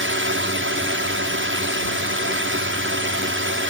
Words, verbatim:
(no speech)